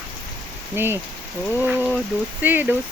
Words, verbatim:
นี่โอ้ดูสิดู